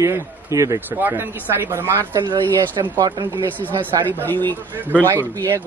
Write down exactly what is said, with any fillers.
ये ये देख सकते हैं कॉटन की सारी भरमार चल रही है इस टाइम। कॉटन की लेसिस है सारी भरी हुई, व्हाइट भी है।